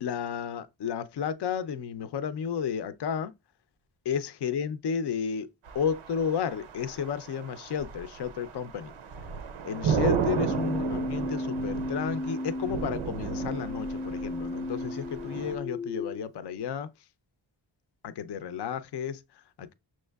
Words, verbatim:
la, la flaca de mi mejor amigo de acá es gerente de otro bar. Ese bar se llama Shelter, Shelter Company. En Shelter es un ambiente súper tranqui, es como para comenzar la noche, por ejemplo, ¿no? Entonces, si es que tú llegas, yo te llevaría para allá, a que te relajes, a,